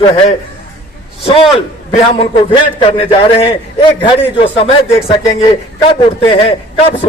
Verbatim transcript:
जो है शॉल भी हम उनको भेंट करने जा रहे हैं। एक घड़ी जो समय देख सकेंगे, कब उठते हैं, कब